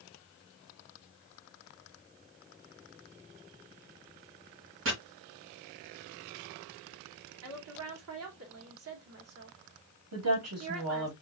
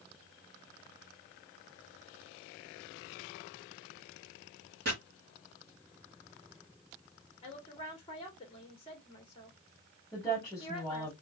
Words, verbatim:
I looked around triumphantly and said to myself, "The Duchess knew all of